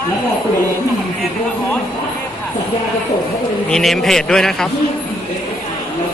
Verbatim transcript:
มีเนมเพจด้วยนะครับ